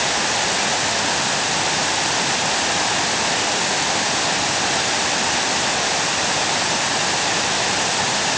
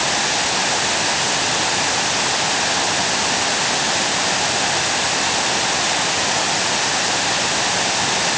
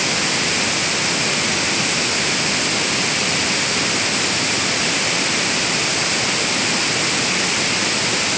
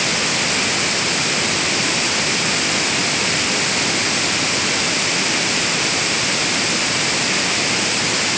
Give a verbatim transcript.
(no speech)